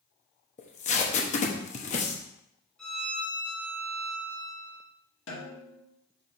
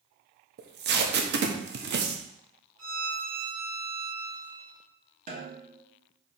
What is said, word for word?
(no speech)